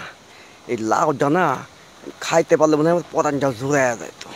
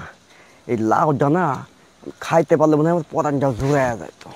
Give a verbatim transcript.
এই লাউটা না খাইতে পারলে মনে হয় পরানটা জুড়াইয়া যায় তো।